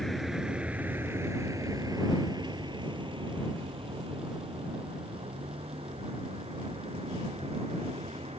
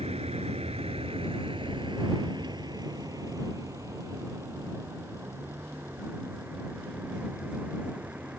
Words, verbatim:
(no speech)